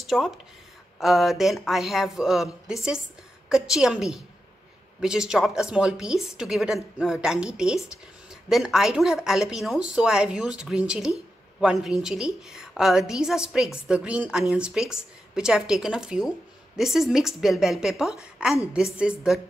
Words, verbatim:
chopped. Uh, then I have, uh, this is kachi ambi, which is chopped a small piece to give it a uh, tangy taste. Then I don't have jalapenos, so I have used green chili, one green chili. Uh, these are sprigs, the green onion sprigs, which I have taken a few. This is mixed bell bell pepper, and this is the